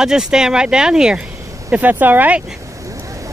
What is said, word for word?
I'll just stand right down here, if that's all right.